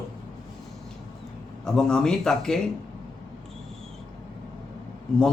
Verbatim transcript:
এবং আমি তাকে